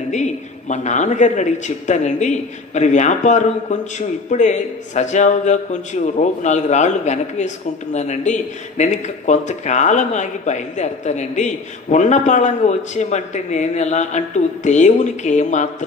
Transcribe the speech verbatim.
అండి మా నాన్నగారిని అడిగి చెప్తానండి. మరి వ్యాపారం కొంచెం ఇప్పుడే సజావుగా కొంచెం రో నాలుగు రాళ్ళు వెనక్కి వేసుకుంటున్నానండి. నేను ఇంకా కొంతకాలం ఆగి బయలుదేరుతానండి. ఉన్న పాలంగా వచ్చేయమంటే నేను ఎలా అంటూ దేవునికి ఏమాత్రం